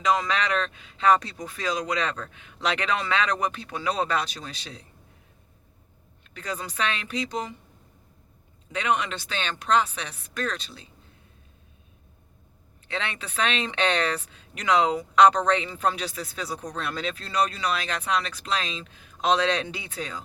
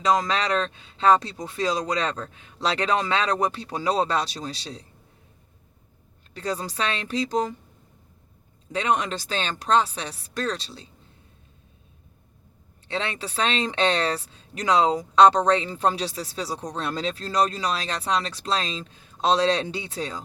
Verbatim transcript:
don't matter how people feel or whatever. Like, it don't matter what people know about you and shit. Because them same people, they don't understand process spiritually. It ain't the same as, you know, operating from just this physical realm. And if you know, you know, I ain't got time to explain all of that in detail.